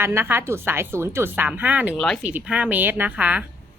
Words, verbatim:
นะคะจุดสาย ศูนย์จุดสามห้า หนึ่งร้อยสี่สิบห้า เมตรนะคะ